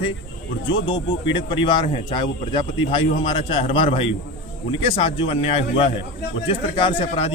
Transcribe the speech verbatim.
थे और जो दो पीड़ित परिवार हैं, चाहे वो प्रजापति भाई हो हमारा, चाहे हरवार भाई हो, उनके साथ जो अन्याय हुआ है और जिस प्रकार से अपराधी